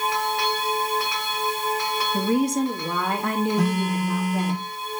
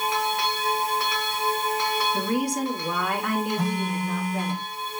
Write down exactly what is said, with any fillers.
The reason why I knew you had not read